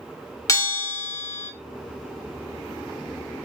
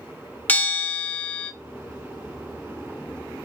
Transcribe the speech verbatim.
(no speech)